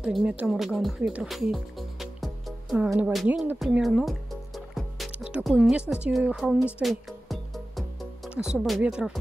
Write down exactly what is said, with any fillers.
предметом ураганных ветров и э, наводнений, например. Но в такой местности холмистой особо ветров